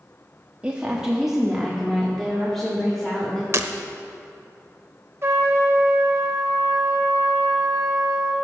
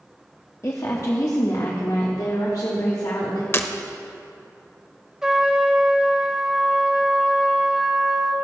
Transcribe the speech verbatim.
If after using the Acamite, the eruption breaks out, then